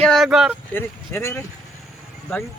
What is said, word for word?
kor. Iri, iri, iri. Bang.